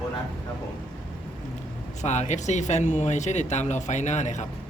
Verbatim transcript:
โบนัสครับผมฝาก เอฟ ซี แฟนมวยช่วยติดตามเราไฟหน้าหน่อยครับ